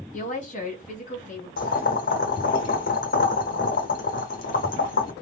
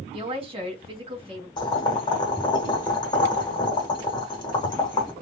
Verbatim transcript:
You always showed physical feeling.